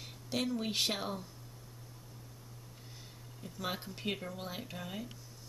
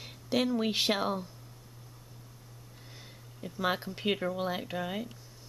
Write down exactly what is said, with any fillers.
Then we shall, if my computer will act right,